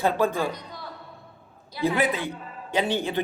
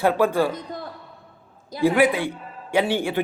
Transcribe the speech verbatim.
सरपंच इंगळेताई यांनी येतो